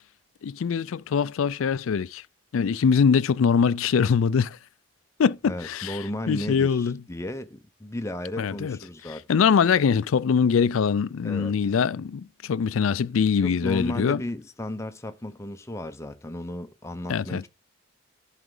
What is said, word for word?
İkimiz de çok tuhaf tuhaf şeyler söyledik. Evet, ikimizin de çok normal kişiler olmadığı Evet, normal bir şey nedir oldu. diye bilahare Evet, evet. konuşuruz Ya artık. normal derken işte toplumun geri Evet. kalanıyla çok mütenasip değil Yok, gibiyiz, öyle normalde duruyor. bir standart sapma konusu var zaten. Onu Evet, anlatmaya evet.